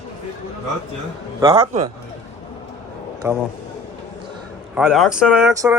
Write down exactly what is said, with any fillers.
Rahat ya. Rahat mı? Aynen. Tamam. Hadi Aksaray Aksaray.